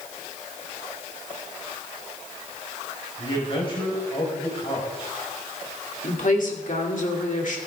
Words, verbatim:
The Adventure of the Comet. In place of guns over their